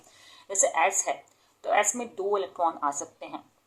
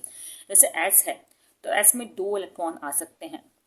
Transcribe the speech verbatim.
जैसे एस है तो एस में दो इलेक्ट्रॉन आ सकते हैं,